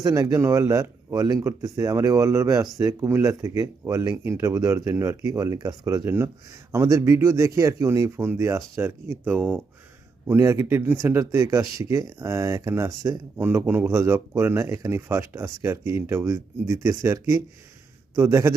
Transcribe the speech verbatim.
একজন welder welding করতেছে। আমার এই ওয়েল্ডার ভাই আসছে কুমিল্লা থেকে ওয়েল্ডিং ইন্টারভিউ দেওয়ার জন্য আর কি, ওয়েল্ডিং কাজ করার জন্য। আমাদের ভিডিও দেখে আর কি উনি ফোন দিয়ে আসছে আর কি। তো উনি আর কি ট্রেনিং সেন্টার থেকে কাজ শিখে এখানে আসছে, অন্য কোনো কোথাও জব করে না, এখানেই ফার্স্ট আজকে আর কি ইন্টারভিউ দিতেছে আর কি। তো দেখা